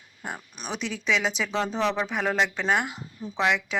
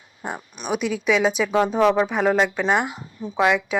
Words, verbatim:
অতিরিক্ত এলাচের গন্ধ আবার ভালো লাগবে না। কয়েকটা